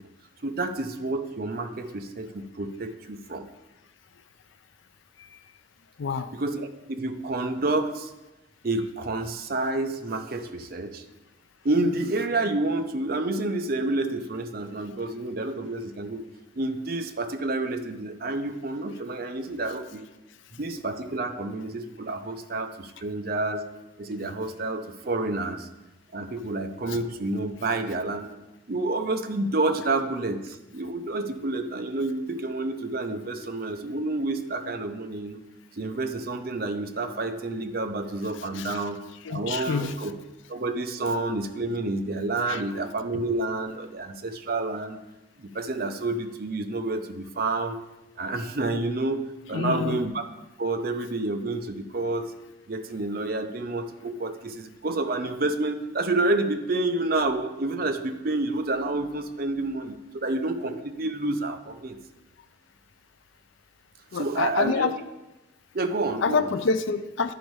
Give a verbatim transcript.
So that is what your market research will protect you from. Wow. Because if you conduct a concise market research in the area you want to, I'm using this uh, real estate for instance now because you know there are a lot of places you can go in this particular real estate business and you conduct your market and you see that okay, this particular communities people are hostile to strangers, they say they are hostile to foreigners and people like coming to you know buy their land. You will obviously dodge that bullet. You will dodge the bullet and you know you take your money to go and invest somewhere else. You wouldn't waste that kind of money, you know, to invest in something that you start fighting legal battles up and down. And one True. co- somebody's son is claiming it's their land, it's their family land or their ancestral land. The person that sold it to you is nowhere to be found. And, and you know, you're now going back Hmm. and forth every day, you're going to the courts, getting a lawyer, doing multiple court cases because of an investment that should already be paying you now. Investment that should be paying you, but you're now even spending money so that you don't completely lose out on it. So Well, I, I I, I mean, after, yeah, go on, go after on. purchasing after